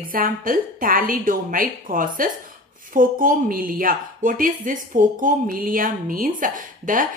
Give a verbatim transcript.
Example, thalidomide causes phocomelia. What is this phocomelia means? The